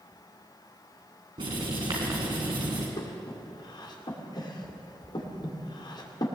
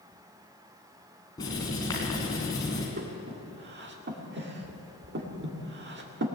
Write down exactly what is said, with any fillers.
(no speech)